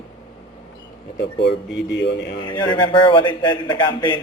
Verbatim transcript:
Ito for video ni Idol. You remember what I said in the campaign?